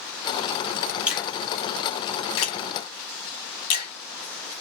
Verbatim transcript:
(no speech)